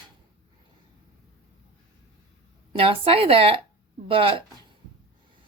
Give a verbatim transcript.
Now I say that, but